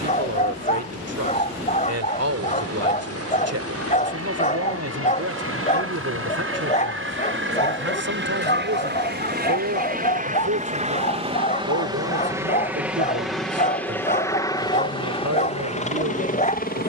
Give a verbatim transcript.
People are afraid to trust and always obliged to check. This is not as wrong as incorrect, valuable and factual enough. As sometimes it isn't. For, unfortunately, all words are not equivalent.